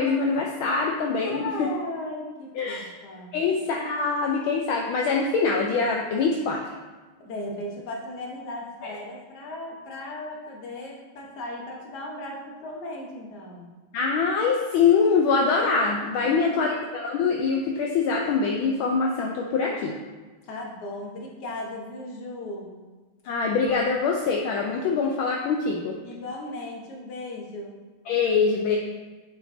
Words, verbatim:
Fez meu aniversário também. Ai, que fofa. Quem sabe, quem sabe. Mas é no final, é dia vinte e quatro. De repente eu posso organizar as férias pra, pra poder passar aí pra te dar um abraço pessoalmente, então. Ai, sim, vou adorar. Vai me atualizando e o que precisar também de informação, tô por aqui. Tá bom, obrigada, viu, Ju? Ai, obrigada a você, cara. Muito bom falar contigo. Igualmente, um beijo. Beijo, beijo.